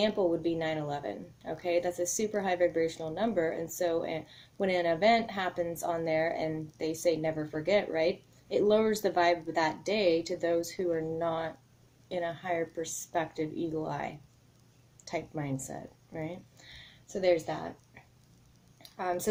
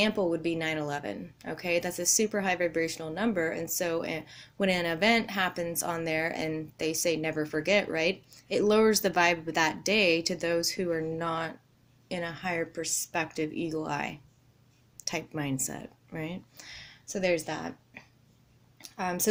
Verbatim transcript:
example would be nine eleven. Okay, that's a super high vibrational number, and so uh, when an event happens on there and they say never forget, right, it lowers the vibe of that day to those who are not in a higher perspective, eagle eye type mindset, right? So there's that. Um, so